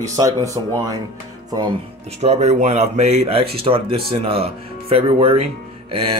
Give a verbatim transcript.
Recycling some wine from the strawberry wine I've made. I actually started this in uh, February, and